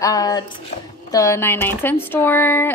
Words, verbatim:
at the nine nine cent store.